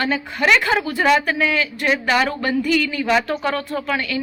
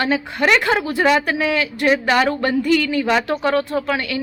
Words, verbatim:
અને ખરેખર ગુજરાતને જે દારૂબંધીની વાતો કરો છો પણ એની